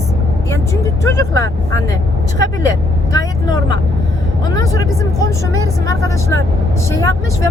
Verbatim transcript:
Yani çünkü çocuklar hani çıkabilir. Gayet normal. Ondan sonra bizim komşu Meris'im arkadaşlar şey yapmış ve